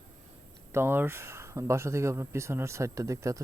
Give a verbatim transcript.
তো আমার বাসা থেকে আপনার পিছনের সাইডটা দেখতে এত